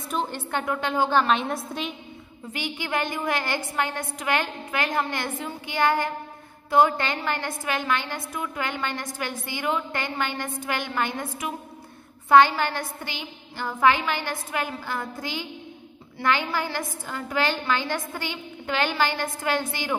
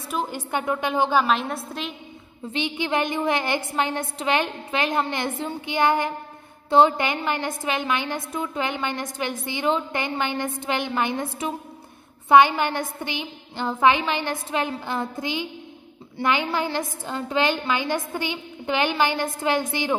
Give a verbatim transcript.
To, इसका total होगा minus three. v की वैल्यू है x माइनस ट्वेल्व, ट्वेल्व हमने एज्यूम किया है, तो ten minus twelve minus two, twelve minus twelve zero, ten minus twelve minus two, five minus three, five minus twelve three, nine minus twelve minus three, twelve minus twelve zero,